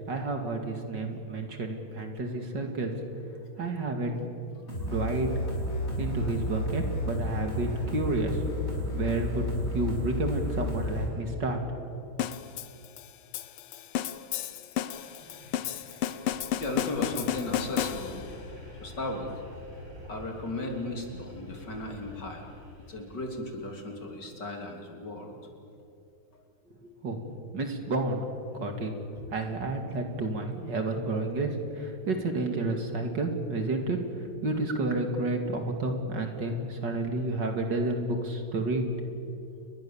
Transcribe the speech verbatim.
I have heard his name mentioned in fantasy circles. I haven't dived into his work yet, but I have been curious. Where would you recommend someone like me start? If you're looking for something accessible to start with, I recommend Mistborn, The Final Empire. It's a great introduction to his style and his world. Oh, Miss Bond, got it. I'll add that to my ever-growing list. It's a dangerous cycle, isn't it? You discover a great author and then suddenly you have a dozen books to read.